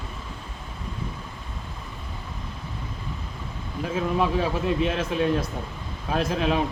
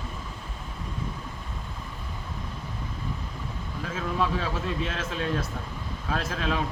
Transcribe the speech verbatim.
అందరికీ రుణమాఫీ కాకపోతే బీఆర్ఎస్లో ఏం చేస్తారు? కార్యాచరణ ఎలా ఉంటుంది?